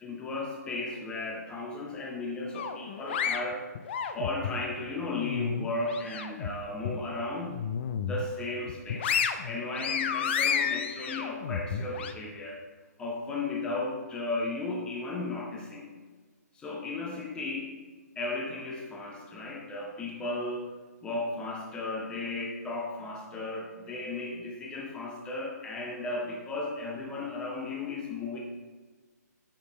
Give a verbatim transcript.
into a space where thousands and millions of people are all trying to, you know, live, work, and uh, move around the same space. Environmental naturally affects your behavior, often without uh, you even noticing. So, in a city, everything is fast, right? Uh, people walk faster, they talk faster, they make decision faster, and uh, because everyone around you is moving